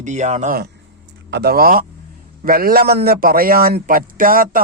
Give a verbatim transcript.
രീതിയാണ്. അഥവാ വെള്ളമെന്ന് പറയാൻ പറ്റാത്ത